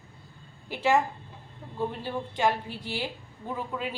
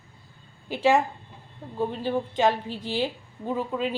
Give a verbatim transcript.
এটা গোবিন্দভোগ চাল ভিজিয়ে গুঁড়ো করে